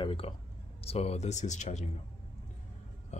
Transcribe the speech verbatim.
There we go. So this is charging now.